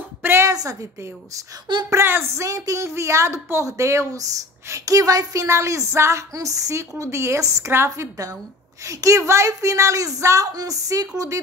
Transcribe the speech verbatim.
surpresa de Deus, um presente enviado por Deus, que vai finalizar um ciclo de escravidão, que vai finalizar um ciclo de